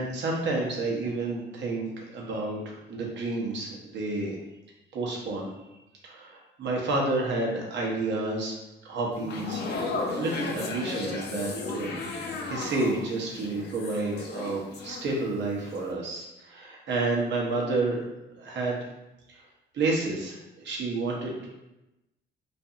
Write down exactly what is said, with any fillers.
And sometimes I even think about the dreams they postpone. My father had ideas, hobbies, little ambitions that uh, he saved just to provide a stable life for us. And my mother had places she wanted